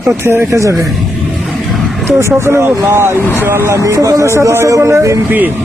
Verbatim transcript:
কোথায় রেখে যাবে। তো সকলে সকলের সাথে সকলে